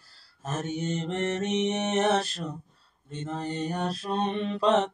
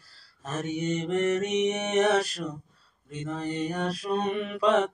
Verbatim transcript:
হারিয়ে বেরিয়ে আসো হৃদয়ে আসন পাতে।